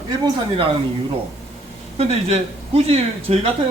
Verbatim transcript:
일본산이라는 이유로. 근데 이제 굳이 저희 같은